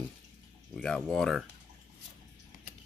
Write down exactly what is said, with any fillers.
We got water.